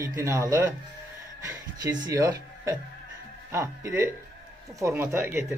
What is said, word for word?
itinalı kesiyor. Ha, bir de bu formata getir.